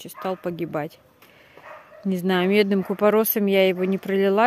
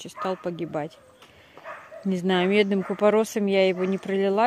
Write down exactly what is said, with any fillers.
стал погибать. Не знаю, медным купоросом я его не пролила.